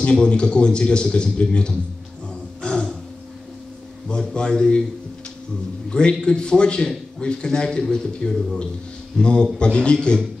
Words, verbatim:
Не было никакого интереса к этим предметам. But by the great good fortune, we've connected with the pure devotee. Но по великой